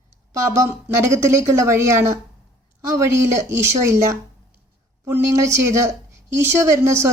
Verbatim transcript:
പാപം നരകത്തിലേക്കുള്ള വഴിയാണ്. ആ വഴിയിൽ ഈശോ ഇല്ല. പുണ്യങ്ങൾ ചെയ്ത് ഈശോ വരുന്ന